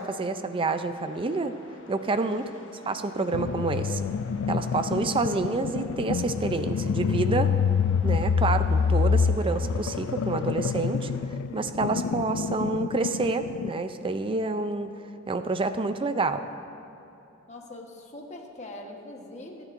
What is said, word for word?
fazer essa viagem em família, eu quero muito que elas façam um programa como esse. Elas possam ir sozinhas e ter essa experiência de vida, né? Claro, com toda a segurança possível para um adolescente, mas que elas possam crescer, né? Isso daí é um, é um projeto muito legal. Nossa, eu super quero. Inclusive,